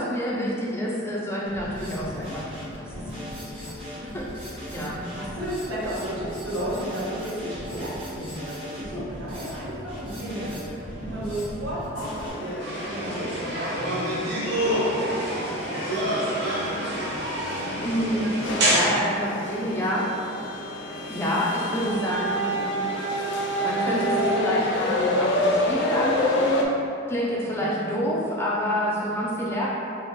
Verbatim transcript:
Was mir wichtig ist, es sollte natürlich auch sehr spannend sein. Das ist wichtig. Ja. Hast du das vielleicht auch so Tipps für Leute, die das wirklich schwer Ja, ja, ich würde sagen, man könnte sich vielleicht mal auf das Spiel angucken. Klingt jetzt vielleicht doof, aber so haben es die Lehrer